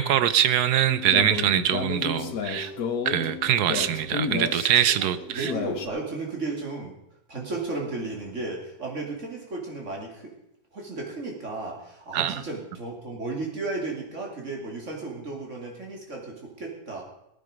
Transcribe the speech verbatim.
효과로 치면은 배드민턴이 조금 더 그 큰 것 같습니다. 근데 또 테니스도 그런가요? 저는 그게 좀 반전처럼 들리는 게 아무래도 테니스 코트는 많이 크 훨씬 더 크니까 아 아 진짜 더 더 멀리 뛰어야 되니까 그게 뭐 '유산소 운동으로는 테니스가 더 좋겠다.'